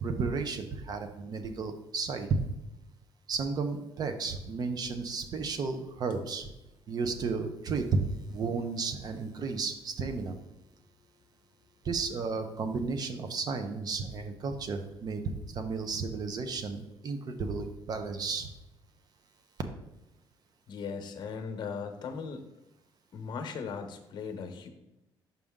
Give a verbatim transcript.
Preparation had a medical side. Sangam texts mention special herbs used to treat wounds and increase stamina. This uh, combination of science and culture made Tamil civilization incredibly balanced. Yes, and uh, Tamil martial arts played a hu-